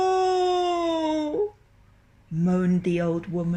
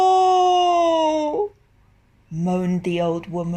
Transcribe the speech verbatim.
Oh!" moaned the old woman.